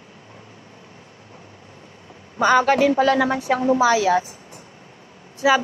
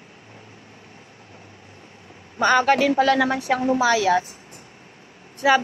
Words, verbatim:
Maaga din pala naman siyang lumayas. Sabi